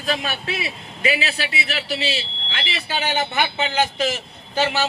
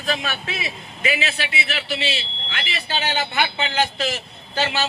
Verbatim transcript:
माफी देण्यासाठी जर तुम्ही आदेश काढायला भाग पडला असतं तर